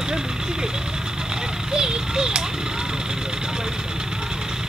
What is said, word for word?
全部一起给。